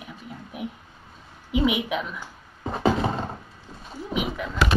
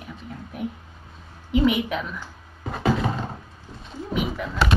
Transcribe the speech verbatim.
Can't do anything. You made them. You made them.